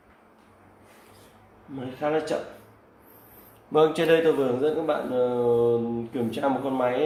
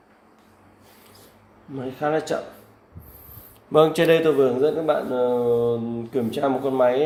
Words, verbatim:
Máy khá là chậm. Vâng, trên đây tôi vừa hướng dẫn các bạn uh, kiểm tra một con máy